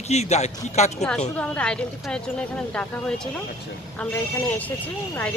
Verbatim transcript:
কি দায় কি কাজ করতে হবে? শুধু আমাদের আইডেন্টিফাইয়ের জন্য এখানে ডাকা হয়েছিল। আমরা এখানে এসেছি।